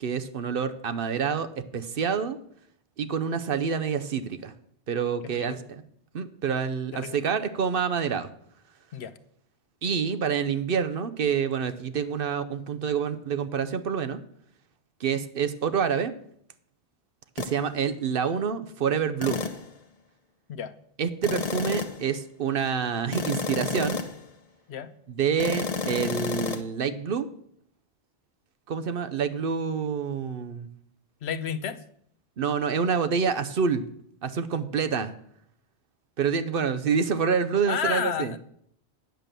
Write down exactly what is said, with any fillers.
que es un olor amaderado, especiado y con una salida media cítrica, pero Qué que al, rico. mm, pero al, Qué al rico. secar es como más amaderado. Ya. Y para el invierno, que bueno, aquí tengo una- un punto de, com- de comparación por lo menos, que es, es otro árabe, que se llama el La Uno Forever Blue. Ya. Este perfume es una inspiración Ya. de el Light Blue. ¿Cómo se llama? Light Blue. Light Blue Intense. No, no, es una botella azul, azul completa. Pero tiene- bueno, si dice Forever Blue debe ser algo así. Ah,